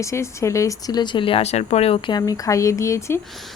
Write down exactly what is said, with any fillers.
এসে ছেলে এসেছিলো, ছেলে আসার পরে ওকে আমি খাইয়ে দিয়েছি।